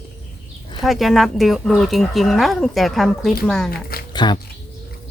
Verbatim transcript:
ถ้าจะนับดูจริงๆนะตั้งแต่ทำคลิปมาน่ะครับ